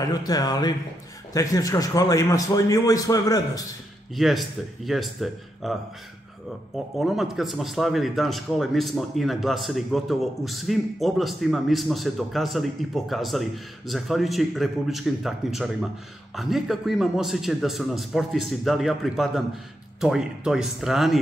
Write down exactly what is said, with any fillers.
Ljute, ali tehnička škola ima svoj nivo i svoje vrednosti. Jeste, jeste. Onomad kad smo slavili Dan škole, mi smo i naglasili gotovo u svim oblastima, mi smo se dokazali i pokazali, zahvaljujući republičkim takmičarima. A nekako imam osjećaj da su nam sportisti, da li ja pripadam toj strani,